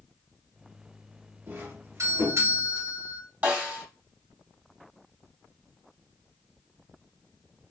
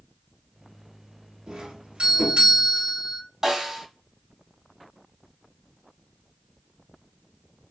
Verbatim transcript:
(no speech)